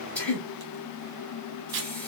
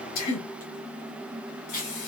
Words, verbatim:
two.